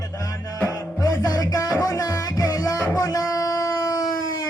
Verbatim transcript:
जर का गुन्हा केला पुन्हा